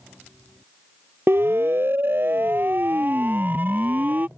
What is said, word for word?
(no speech)